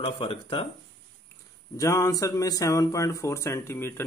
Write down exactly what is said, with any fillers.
थोड़ा फर्क था, जहां आंसर में सात पॉइंट चार सेंटीमीटर